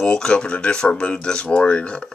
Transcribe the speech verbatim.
woke up in a different mood this morning.